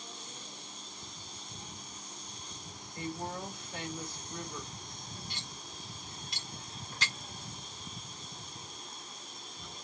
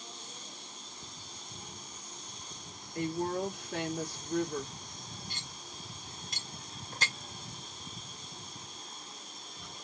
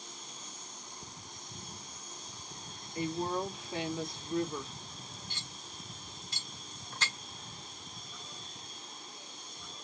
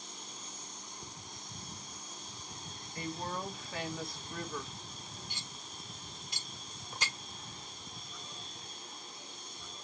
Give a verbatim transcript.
A world-famous river.